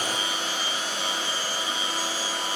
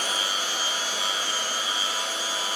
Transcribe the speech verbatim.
(no speech)